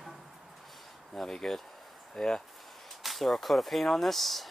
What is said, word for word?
That'll be good. Yeah. So I'll coat of paint on this.